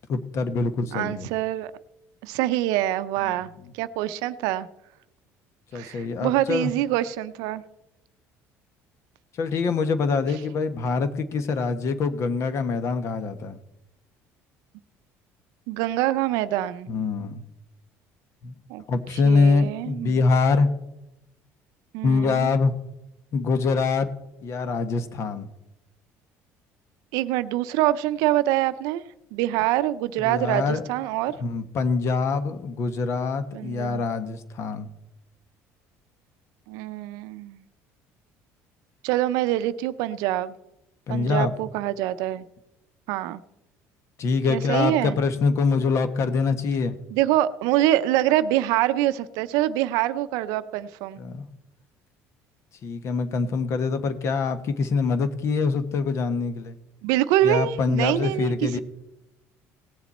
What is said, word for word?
उत्तर बिल्कुल सही है। आंसर सही है। वाह, क्या क्वेश्चन था। चल सही है, अब बहुत चल। इजी क्वेश्चन था। चल ठीक है, मुझे बता दे कि भाई भारत के किस राज्य को गंगा का मैदान कहा जाता है। गंगा का मैदान। हम्म। ओके। ऑप्शन है बिहार, हम्म। पंजाब, गुजरात या राजस्थान। एक मिनट, दूसरा ऑप्शन क्या बताया आपने। बिहार, गुजरात, बिहार, राजस्थान और हम्म, पंजाब, गुजरात या पंजाब। राजस्थान। हम्म, चलो मैं ले लेती हूँ पंजाब। पंजाब पंजाब। को कहा जाता है। हाँ। ठीक है, क्या क्या सही है। आपके प्रश्न को मुझे लॉक कर देना चाहिए। देखो, मुझे लग रहा है बिहार भी हो सकता है। चलो बिहार को कर दो आप कंफर्म। ठीक है, मैं कंफर्म कर देता हूँ, पर क्या आपकी किसी ने मदद की है उस उत्तर को जानने के लिए, बिल्कुल भी या आप नहीं, पंजाब नहीं से नहीं फिर नहीं, के किसी। लिए।